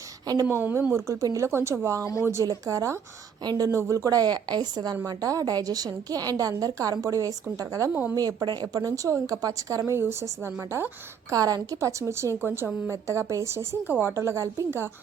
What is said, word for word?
And మా mummy మురుకుల పిండిలో కొంచెం వాము జీలకర్ర అండ్ నువ్వులు కూడా వేస్తుంది అనమాట డైజెషన్కి. అండ్ అందరు కారం పొడి వేసుకుంటారు కదా, మా మమ్మీ ఎప్పటి ఎప్పటి నుంచో ఇంకా పచ్చికారమే యూస్ చేస్తుంది అనమాట కారానికి. పచ్చిమిర్చి కొంచెం మెత్తగా పేస్ట్ చేసి ఇంకా వాటర్లో కలిపి ఇంకా